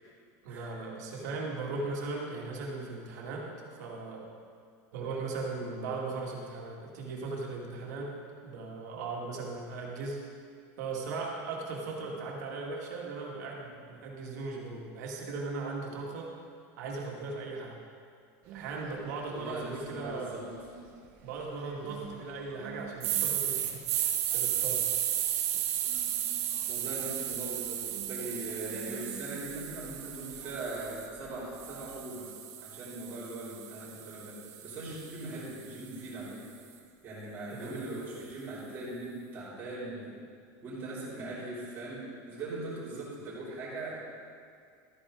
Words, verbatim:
لا لا، بس فاهم بروح مثلا، يعني مثلا في الامتحانات فبروح مثلا بعد ما اخلص الامتحانات تيجي فترة الامتحانات بقعد مثلا أجز. فالصراحة أكتر فترة بتعدي عليا وحشة إن أنا ببقى قاعد مأجز يوم أسبوع، بحس كده إن أنا عندي طاقة عايز أفضيها في أي حاجة. أحيانا بت- بقعد أتمرن في البيت كده، بقعد أتمرن ضغط كده أي حاجة عشان الطاقة دي تتصرف. والله نفس النظام بالظبط، باجي يعني السنة دي تقريبا ممكن تقول فيها سبع تسع شهور مثلا عشان الموضوع اللي هو الامتحانات والكلام ده. بس هو الجيم جيم حلو، الجيم مفيد على فكرة. يعني مع اليوم اللي ما تروحش الجيم هتلاقي ان انت تعبان وانت نفسك مقريف، فاهم؟ مش لازم دكتور بالظبط، انت جواك حاجة